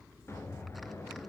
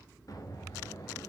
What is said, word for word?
(no speech)